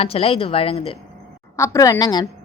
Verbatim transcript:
ஆக்சுவலாக இது வழங்குது. அப்புறம் என்னங்க,